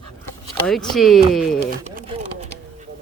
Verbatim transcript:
옳지.